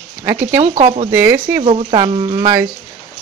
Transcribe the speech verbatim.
Aqui tem um copo desse, vou botar mais